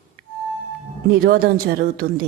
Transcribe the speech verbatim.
నిరోధం జరుగుతుంది.